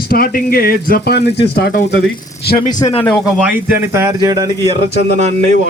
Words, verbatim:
స్టార్టింగే జపాన్ నుంచి స్టార్ట్ అవుతుంది. షమిసెన్ అనే ఒక వాయిద్యాన్ని తయారు చేయడానికి ఎర్రచందనాన్ని